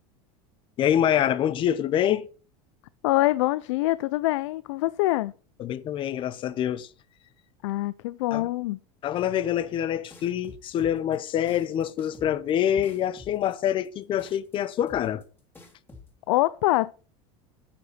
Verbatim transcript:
E aí, Mayara, bom dia, tudo bem? Oi, bom dia, tudo bem? Com você? Tô bem também, graças a Deus. Ah, que Tava, bom. tava navegando aqui na Netflix, olhando umas séries, umas coisas pra ver, e achei uma série aqui que eu achei que é a sua cara. Opa,